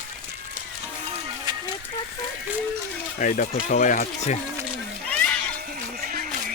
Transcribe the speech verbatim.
এই দেখো সবাই হাঁটছে।